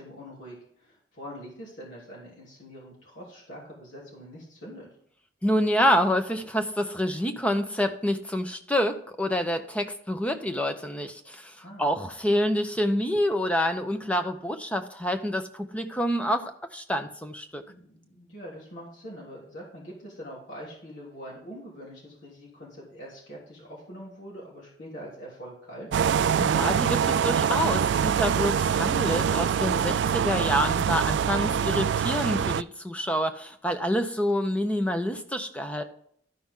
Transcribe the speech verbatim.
Unruhig. Woran liegt es denn, dass eine Inszenierung trotz starker Besetzungen nicht zündet? Nun ja, häufig passt das Regiekonzept nicht zum Stück oder der Text berührt die Leute nicht. Ah, Auch fehlende Chemie oder eine unklare Botschaft halten das Publikum auf Abstand zum Stück. ja, das macht Sinn. Aber sag mal, gibt es denn auch Beispiele, wo ein ungewöhnliches Regiekonzept erst skeptisch aufgenommen wurde, aber später als Erfolg galt? Ja, die gibt es durchaus. Peter Brooks Hamlet aus den sechziger Jahren war anfangs irritierend für die Zuschauer, weil alles so minimalistisch gehalten